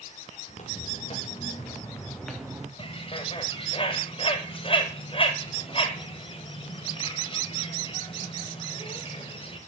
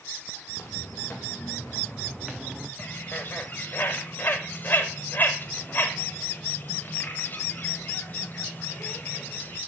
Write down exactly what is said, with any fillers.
(no speech)